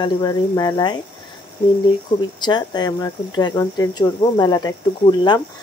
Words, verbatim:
কালীবাড়ি মেলায় মিন্ডির খুব ইচ্ছা, তাই আমরা এখন ড্রাগন ট্রেন চড়বো। মেলাটা একটু ঘুরলাম,